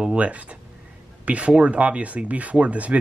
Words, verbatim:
lift. Before, obviously, before this video.